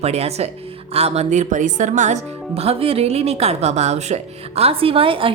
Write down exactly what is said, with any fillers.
પડ્યા છે. આ મંદિર પરિસરમાં જ ભવ્ય રેલી નીકાળવામાં આવશે. આ સિવાય